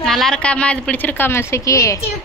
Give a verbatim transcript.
நல்லா இருக்கா? இது பிடிச்சிருக்கா மெஸ்ஸுக்கு?